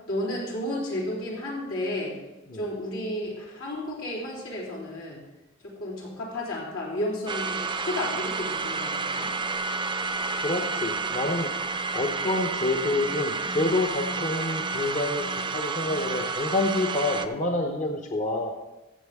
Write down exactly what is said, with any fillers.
너는 좋은 제도긴 한데 음. 좀 우리 한국의 현실에서는 조금 적합하지 않다, 위험성이 크다 이렇게 느끼는 것 같아. 그렇지. 나는 어떤 제도든 제도 자체는 굉장히 좋다고 생각을 해. 공산주의가 얼마나 이념이 좋아.